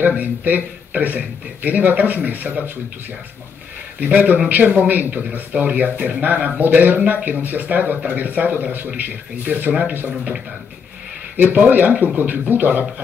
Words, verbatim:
veramente presente, veniva trasmessa dal suo entusiasmo. Ripeto, non c'è momento della storia ternana moderna che non sia stato attraversato dalla sua ricerca, i personaggi sono importanti. E poi anche un contributo alla,